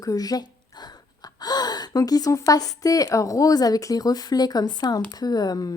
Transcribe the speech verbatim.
que j'ai. Donc ils sont fastés euh, rose avec les reflets comme ça un peu... Euh,